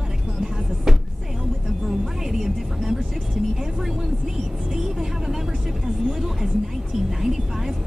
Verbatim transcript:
Club has a sale with a variety of different memberships to meet everyone's needs. They even have a membership as little as nineteen ninety-five